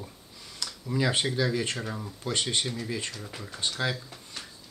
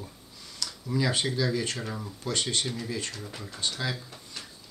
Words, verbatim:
У меня всегда вечером, после семи вечера только скайп.